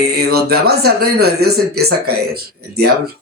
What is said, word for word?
Y donde avanza el reino de Dios empieza a caer el diablo.